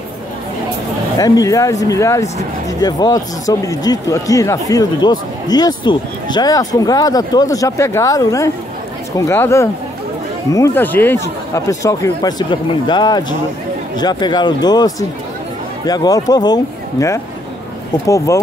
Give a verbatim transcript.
É milhares e milhares de, de devotos de São Benedito aqui na fila do doce. Isso, já as congadas todas já pegaram, né? As congadas, muita gente, a pessoal que participa da comunidade, já pegaram o doce. E agora o povão, né? O povão.